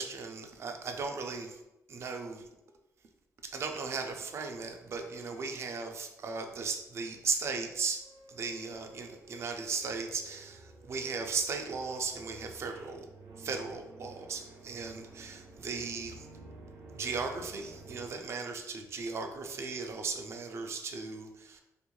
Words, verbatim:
question, I, I don't really know, I don't know how to frame it, but, you know, we have uh, this, the states, the uh, United States, we have state laws and we have federal, federal laws. And the geography, you know, that matters to geography. It also matters to